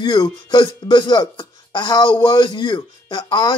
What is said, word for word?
you, because best luck. How was you? And I